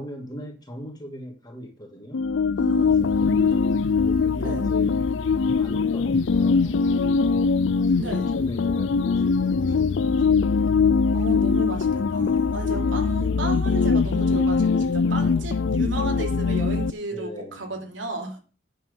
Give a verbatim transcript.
보면 문화의 정우 쪽에 가로 있거든요. 너무 맛있겠다. 아 제가 빵 빵을 제가 너무 좋아가지고 진짜 빵집 유명한 데 있으면 여행지로 꼭 가거든요.